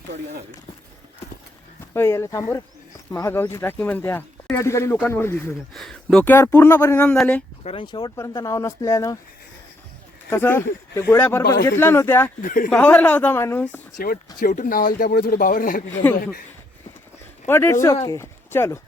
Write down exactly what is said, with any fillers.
याला थांबू रे, महागावची टाकी म्हणते या ठिकाणी लोकांवर दिसलं. डोक्यावर पूर्ण परिणाम झाले, कारण शेवटपर्यंत नाव नसल्यानं कसं ते गोळ्या बरोबर घेतला नव्हत्या, बावरला होता माणूस. शेवट शेवटून नाव आलं त्यामुळे थोडं बावरला. बट इट्स ओके, चलो.